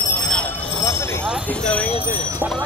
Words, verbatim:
Gracias.